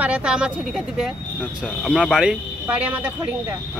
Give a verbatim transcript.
পারে তা আমার ছেলেকে দিবে। আচ্ছা, আপনার বাড়ি? বাড়ি আমাদের খড়িংদা।